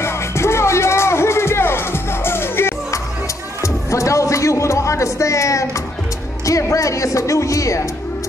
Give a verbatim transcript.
Come on, y'all, here we go. For those of you who don't understand, get ready, it's a new year.